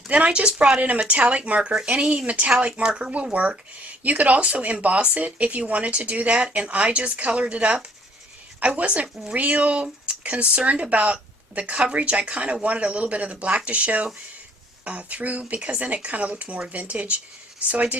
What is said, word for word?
Then I just brought in a metallic marker. Any metallic marker will work. You could also emboss it if you wanted to do that, and I just colored it up. I wasn't real concerned about the coverage. I kind of wanted a little bit of the black to show uh, through, because then it kind of looked more vintage. So I did